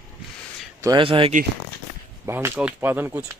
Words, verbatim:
तो ऐसा है कि भांग का उत्पादन कुछ